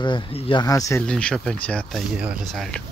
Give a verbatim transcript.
यहाँ से लिनशोपिंग से आता है ये वाला साइड।